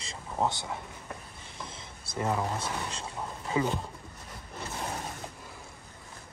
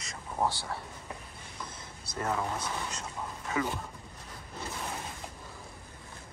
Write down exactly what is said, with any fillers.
ما شاء الله واسعة، سيارة واسعة ما شاء الله حلوة.